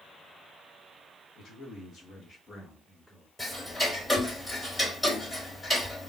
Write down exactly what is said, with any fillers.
which really is reddish brown in color.